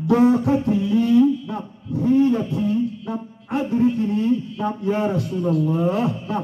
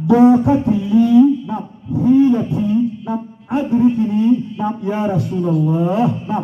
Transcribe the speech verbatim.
Dokatili, nam hilati, nam adrikini, nam ya Rasulullah, nam